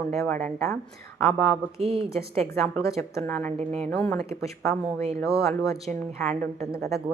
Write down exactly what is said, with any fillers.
ఉండేవాడంట. ఆ బాబుకి జస్ట్ ఎగ్జాంపుల్గా చెప్తున్నానండి నేను. మనకి పుష్ప మూవీలో అల్లు అర్జున్ హ్యాండ్ ఉంటుంది కదా,